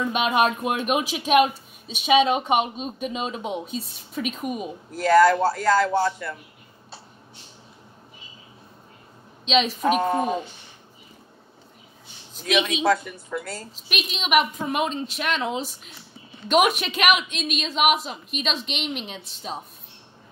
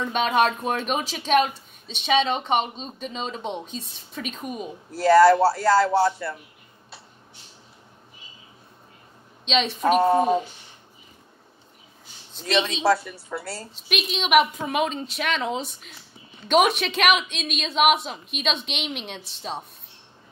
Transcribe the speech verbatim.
about hardcore, go check out this channel called Luke the Notable. He's pretty cool. Yeah, I wa yeah I watch him. Yeah, he's pretty uh, cool. Speaking, do you have any questions for me? Speaking about promoting channels, go check out Indy is Awesome. He does gaming and stuff.